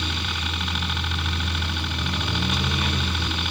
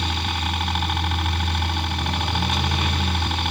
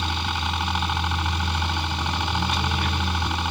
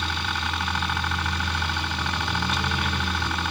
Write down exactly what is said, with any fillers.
(no speech)